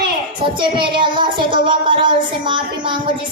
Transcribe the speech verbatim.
सबसे पहले अल्लाह से तौबा करो और उससे माफी मांगो।